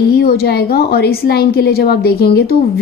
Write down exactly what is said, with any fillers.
ही हो जाएगा। और इस लाइन के लिए जब आप देखेंगे तो